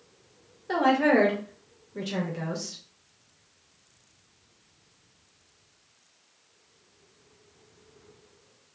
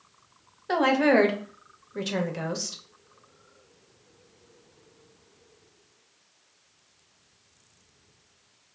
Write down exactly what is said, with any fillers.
"Oh, I've heard," returned the Ghost.